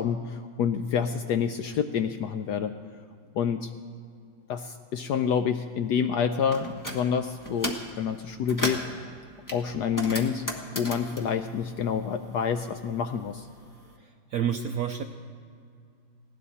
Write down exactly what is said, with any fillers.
und was ist der nächste Schritt, den ich machen werde. Und das ist schon, glaube ich, in dem Alter, besonders so, wenn man zur Schule geht, auch schon ein Moment, wo man vielleicht nicht genau weiß, was man machen muss. Ja, du musst dir vorstellen,